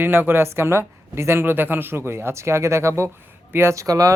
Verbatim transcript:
দেরি না করে আজকে আমরা ডিজাইনগুলো দেখানো শুরু করি। আজকে আগে দেখাবো পেঁয়াজ কালার